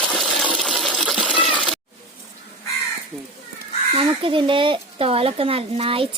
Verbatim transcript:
നമുക്കിതിൻ്റെ തോലൊക്കെ നന്നായി